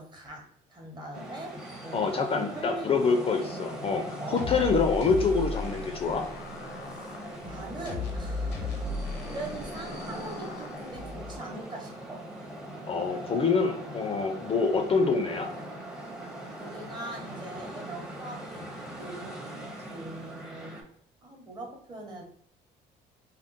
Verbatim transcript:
가. 간 다음에 어 잠깐 나 물어볼 거 있어. 어 호텔은 그럼 어느 쪽으로 잡는 게 좋아? 나는 면상 한옥이 그쪽이 좋지 않을까 싶어. 어 거기는 어 뭐 어떤 동네야? 거기가 이제 아 뭐라고 표현해?